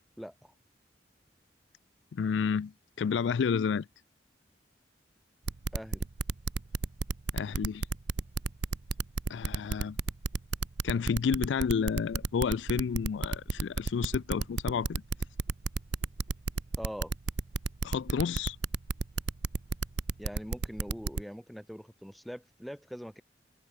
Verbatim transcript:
لا. امم كان بيلعب اهلي ولا زمالك؟ اهلي. اهلي. آه. كان في الجيل بتاع ال- هو ألفين و... في ألفين وستة و2007 وكده. اه. خط نص. يعني ممكن نقول، يعني ممكن نعتبره خط نص، لعب لعب في كذا مكان.